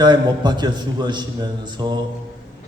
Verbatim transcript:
못 박혀 죽으시면서